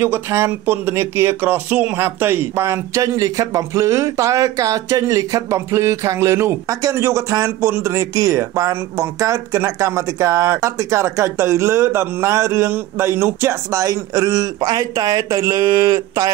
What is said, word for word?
ยุกทานปนตเนเกียกรอซุ่มหาบไตบานเจนลิคัดบำพลือตากาเจนลิคัดบำพลือคางเลนูอาเกนยุกทานปนตเนเกียบานบังการคณะกรรมการอัติการกายเตยเลือดำนาเรื่องใดนุกเจสไดหรือไอแต่เตยเลือ